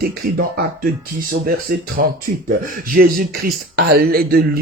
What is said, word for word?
écrit dans Acte dix au verset trente-huit, Jésus-Christ allait de lui